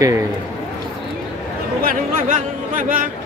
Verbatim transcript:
Oke.